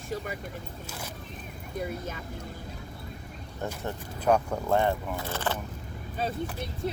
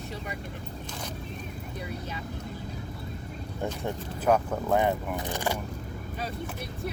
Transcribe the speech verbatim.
She'll bark at anything. Very yappy. That's a chocolate lab on this one. Oh, he's big too.